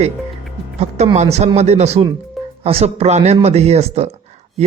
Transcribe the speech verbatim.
फक्त माणसांमध्ये नसून असं प्राण्यांमध्येही असतं.